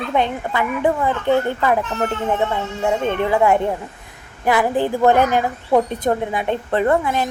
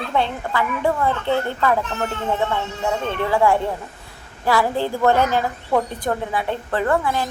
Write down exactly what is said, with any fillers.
എനിക്ക് ഭയ പണ്ട് മുതൽക്കേ ഈ പടക്കം പൊട്ടിക്കുന്നതൊക്കെ ഭയങ്കര പേടിയുള്ള കാര്യമാണ്. ഞാനെന്ത് ഇതുപോലെ തന്നെയാണ് പൊട്ടിച്ചുകൊണ്ടിരുന്നത് കേട്ടോ. ഇപ്പോഴും അങ്ങനെ